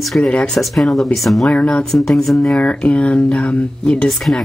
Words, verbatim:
Screw that access panel, there'll be some wire nuts and things in there, and um, you disconnect